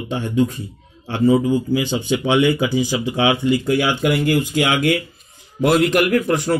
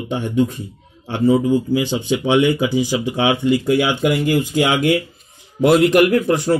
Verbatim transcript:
होता है दुखी। आप नोटबुक में सबसे पहले कठिन शब्द का अर्थ लिख कर याद करेंगे। उसके आगे बहुविकल्पी प्रश्नों